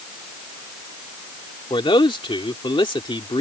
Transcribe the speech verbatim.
For those two, Felicity breathed